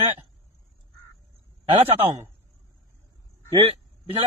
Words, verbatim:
मैं चाहता हूँ कि